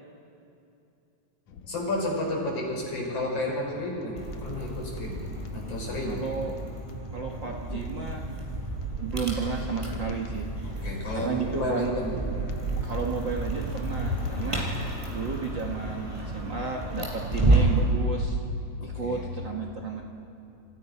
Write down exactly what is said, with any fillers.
Sempat-sempat ikut skrip. Kalau kayak kan sendiri pernah ikut skrip atau sering? Kalau kalau P U B G mah belum pernah sama sekali sih. Oke, kalau Mobile Legends, kalau Mobile Legends pernah, karena dulu di zaman S M A dapat timnya yang bagus, ikut turnamen-turnamen